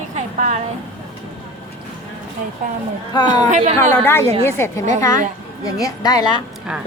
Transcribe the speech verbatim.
ไข่ปลาเลยไข่ปลาหมึกพอพอเราได้อย่างนี้เสร็จเห็นไหมคะอย่างเงี้ยได้ละ